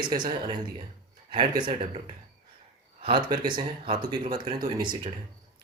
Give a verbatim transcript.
कैसा है, अनहेल्दी है। हेड कैसा है, डेवलप्ड है। हाथ पैर कैसे हैं, हाथों की अगर बात करें तो इमेसिएटेड है।